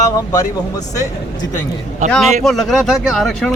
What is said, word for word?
हम भारी बहुमत से जीतेंगे। क्या आपको लग रहा था कि आरक्षण